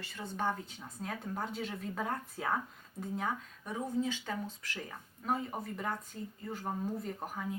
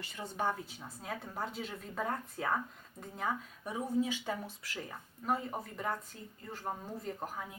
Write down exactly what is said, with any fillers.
rozbawić nas, nie? Tym bardziej, że wibracja dnia również temu sprzyja. No i o wibracji już Wam mówię, kochani,